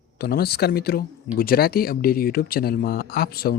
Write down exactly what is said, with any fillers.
તો નમસ્કાર મિત્રો, ગુજરાતી અપડેટ યુટ્યુબ ચેનલમાં આપ સૌનું